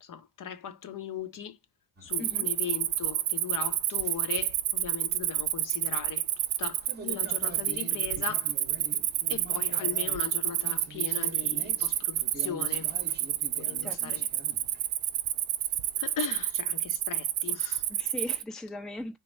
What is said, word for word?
so, tre quattro minuti su un evento che dura otto ore, ovviamente dobbiamo considerare tutta la giornata di ripresa e poi almeno una giornata piena di post-produzione, potendo stare cioè anche stretti. Sì, decisamente.